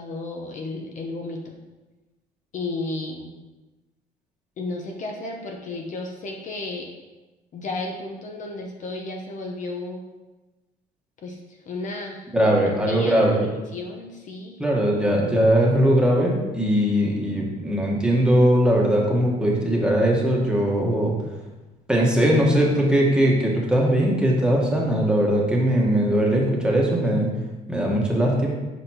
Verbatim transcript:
todo el, el vómito. Y no sé qué hacer porque yo sé que ya el punto en donde estoy ya se volvió pues una Grave, algo mini grave. adicción, sí. Claro, ya, ya es algo grave y, y no entiendo la verdad cómo pudiste llegar a eso. Yo pensé, no sé por qué, que, que tú estabas bien, que estabas sana. La verdad que me, me duele escuchar eso, me, me da mucha lástima.